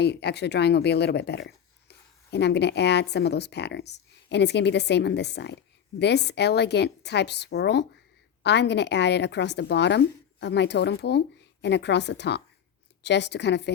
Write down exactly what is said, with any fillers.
actual drawing will be a little bit better. And I'm going to add some of those patterns. And it's going to be the same on this side. This elegant type swirl, I'm going to add it across the bottom of my totem pole and across the top, just to kind of finish.